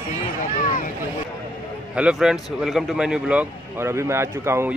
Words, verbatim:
Hello friends, welcome to my new blog. और अभी मैं आ चुका हूँ